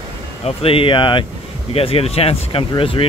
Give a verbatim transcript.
Hopefully uh, you guys get a chance to come to Rosarito.